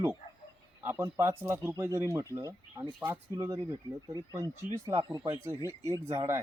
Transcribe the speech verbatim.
Kilo आपण पाच लाख रुपये जरी म्हटलं आणि पाच किलो जरी भेटलं तरी पंचवीस लाख रुपयाचं हे एक झाड आहे.